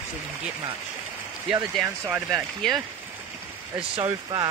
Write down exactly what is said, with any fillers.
so we can get much. The other downside about here is so far